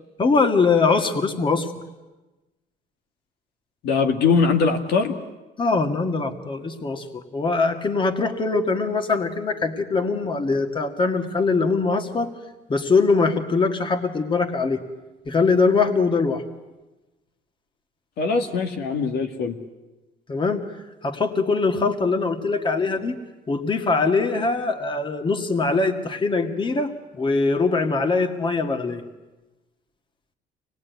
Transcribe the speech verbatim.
هو العصفر اسمه عصفر. ده بتجيبه من عند العطار؟ اه من عند العطار اسمه عصفر. هو اكنه هتروح تقول له تعمل مثلا اكنك هتجيب ليمون مع... تعمل خلي الليمون معصفر، بس قول له ما يحطلكش حبة البركة عليه، يخلي ده لوحده وده لوحده. خلاص ماشي يا عم زي الفل. تمام. هتحط كل الخلطة اللي انا قلت لك عليها دي وتضيف عليها نص معلقة طحينة كبيرة وربع معلقة مية مغلية.